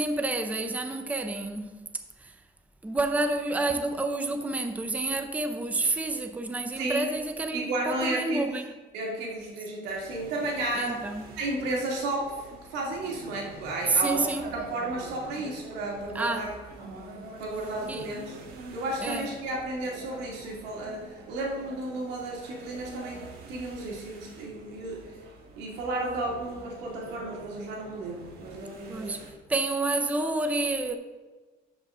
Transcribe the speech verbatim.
empresas já não querem guardar os documentos em arquivos físicos nas sim, empresas e querem guardar em arquivos, arquivos digitais. Sim, também há, há empresas só que fazem isso, não é? Há, sim, há sim. plataformas só para isso, para, para guardar, ah. para guardar documentos. Eu acho que é. também cheguei a aprender sobre isso. Lembro-me de uma das disciplinas também tínhamos isso e, e, e falaram de algumas plataformas, mas eu já não me lembro. Mas eu... Tem o Azure.